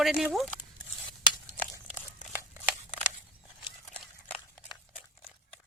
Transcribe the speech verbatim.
করে নেব।